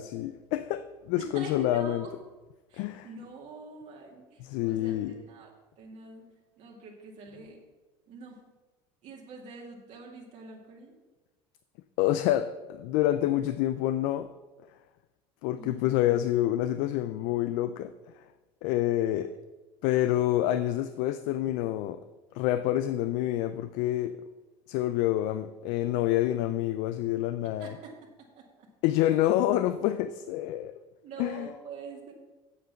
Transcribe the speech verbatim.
Sí, desconsoladamente. No, man. O sea, Sí, tenaz, tenaz. No, creo que sale. No. ¿Y después de eso te volviste a hablar con él? o sea, durante mucho tiempo no, porque pues había sido una situación muy loca. Eh, pero años después terminó reapareciendo en mi vida porque se volvió am- eh, novia de un amigo así de la nada. Y yo, no, no puede ser. No, pues.